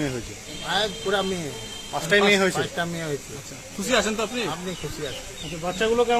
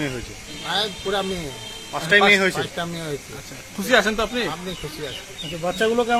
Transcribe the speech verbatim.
হয়েছে পুরা মেয়ে পাঁচটাই মেয়ে হয়েছে পাঁচটা মেয়ে হয়েছে। খুশি আছেন তো আপনি? আপনি খুশি আছেন? বাচ্চাগুলো